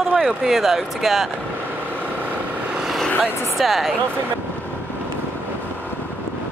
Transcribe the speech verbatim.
All the way up here though to get like to stay. I don't think